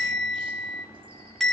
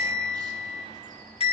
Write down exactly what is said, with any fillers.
(no speech)